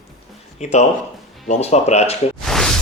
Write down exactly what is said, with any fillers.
Então, vamos para a prática.